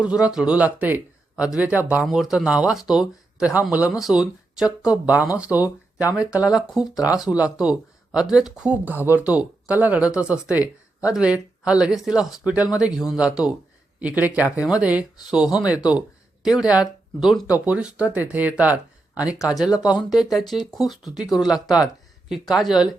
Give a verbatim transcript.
जोरात रडू लागते. अद्वैत त्या बामवर नाव असतो तर हा मलम नसून चक्क बाम असतो. त्यामुळे कलाला खूप त्रास होऊ लागतो. अद्वैत खूप घाबरतो. कला रडतच असते. अद्वैत हा लगेच तिला हॉस्पिटलमध्ये घेऊन जातो. इकडे कॅफेमध्ये सोहम येतो. तेवढ्यात दोन टपोरी सुद्धा तेथे येतात आणि काजलला पाहून ते त्याची खूप स्तुती करू लागतात की काजल